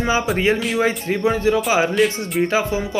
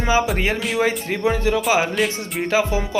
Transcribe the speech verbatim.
में आप Realme U I three point zero का अर्ली एक्सेस बीटा फॉर्म को